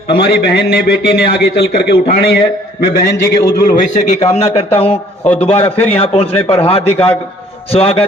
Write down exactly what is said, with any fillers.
हमारी बहन ने, बेटी ने आगे चल करके उठानी है। मैं बहन जी के उज्जवल भविष्य की कामना करता हूं और दोबारा फिर यहां पहुंचने पर हार्दिक स्वागत